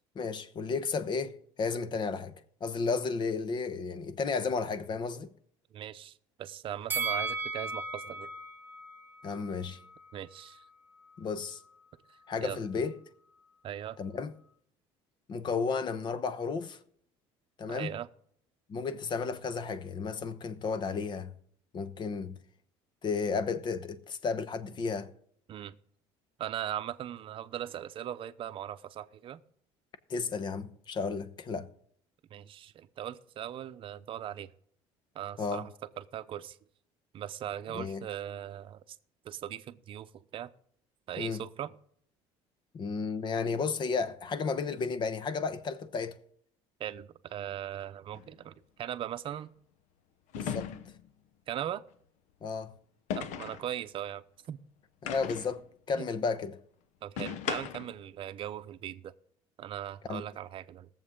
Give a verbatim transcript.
ماشي، واللي يكسب ايه هيعزم التاني على حاجه، قصدي اللي قصدي اللي, اللي يعني التاني يعزمه على حاجه، فاهم قصدي؟ ماشي، بس عامة انا عايزك تجهز محفظتك بقى. يا عم ماشي. ماشي. بص، حاجه في يلا. البيت. ايوه. تمام. مكونه من اربع حروف. تمام. ايوه. ممكن تستعملها في كذا حاجه، يعني مثلا ممكن تقعد عليها، ممكن تقابل ت- ت- تستقبل حد فيها. امم انا عامة هفضل اسأل اسئلة لغاية بقى ما اعرفها، صح كده؟ اسال يا عم، مش هقول لك لا. ماشي، انت قلت في الاول آه، تقعد عليها. انا الصراحة اه. افتكرتها كرسي. بس بعد كده قلت يعني. آه، تستضيف الضيوف وبتاع. فايه، مم. سفرة؟ مم، يعني بص، هي حاجه ما بين البنين بقى، يعني حاجه بقى التالتة بتاعتهم. حلو. آه ممكن كنبة مثلا. بالظبط. كنبة. اه. طب ما انا كويس اهو يا عم. ايوه بالظبط، كمل بقى كده. طب حلو، تعال نكمل جو في البيت ده. انا هقول لك كمل. على حاجة كده.